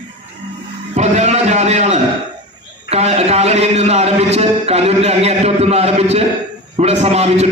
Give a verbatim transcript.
പ്രചരണ ജാഥയാണ്. കാലടിയിൽ നിന്ന് ആരംഭിച്ച് കലൂരിന്റെ അങ്ങേയറ്റത്തു നിന്ന് ആരംഭിച്ച് ഇവിടെ സമാപിച്ചു.